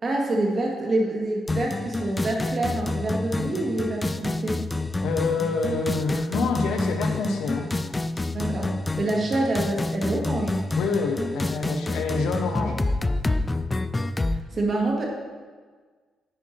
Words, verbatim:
Ah, c'est les vertes, les, les vertes qui sont vert clair, hein, vert de nuit ou les verts foncés? Euh. Non, on dirait que c'est vert foncé. Hein. D'accord. Mais la chaîne, elle, elle est orange. Oui, oui, oui. Elle est jaune-orange. C'est marrant.